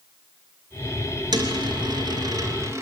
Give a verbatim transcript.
(no speech)